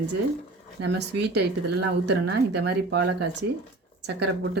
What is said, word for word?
செஞ்சு நம்ம ஸ்வீட் ஐட்டத்துலலாம் ஊற்றுறோன்னா இந்த மாதிரி பாலை காய்ச்சி சர்க்கரை போட்டு